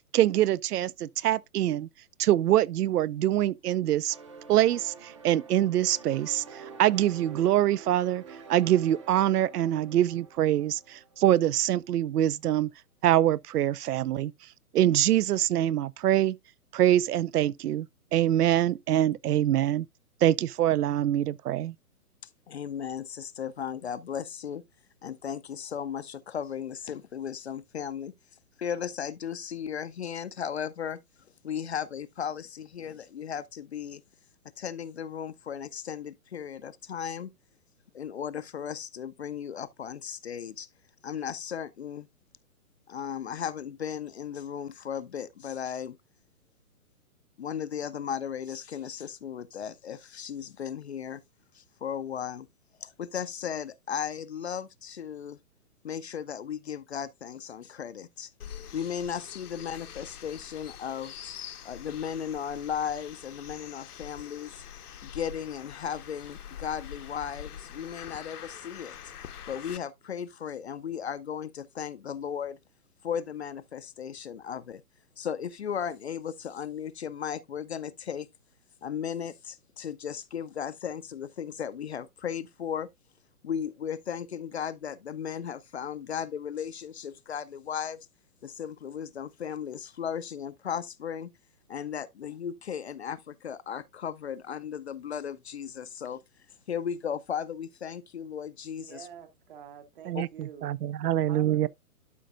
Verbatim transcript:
can get a chance to tap in to what you are doing in this place and in this space. I give you glory, Father. I give you honor and I give you praise for the Simply Wisdom Power Prayer family. In Jesus' name I pray, praise, and thank you. Amen and amen. Thank you for allowing me to pray. Amen, Sister Yvonne. God bless you. And thank you so much for covering the Simply Wisdom family. Fearless, I do see your hand. However, we have a policy here that you have to be attending the room for an extended period of time in order for us to bring you up on stage. I'm not certain. Um, I haven't been in the room for a bit, but I, one of the other moderators can assist me with that if she's been here for a while. With that said, I love to make sure that we give God thanks on credit. We may not see the manifestation of uh, the men in our lives and the men in our families getting and having godly wives. We may not ever see it, but we have prayed for it, and we are going to thank the Lord for the manifestation of it. So if you aren't able to unmute your mic, we're going to take a minute to just give God thanks for the things that we have prayed for. We, we're thanking God that the men have found godly relationships, godly wives. The Simply Wisdom family is flourishing and prospering, and that the U K and Africa are covered under the blood of Jesus. So here we go. Father, we thank you, Lord Jesus. Yes, God. Thank, thank you. you, Father. Hallelujah.